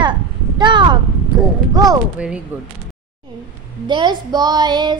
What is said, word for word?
Talk. Go. Go. Very good. This boy is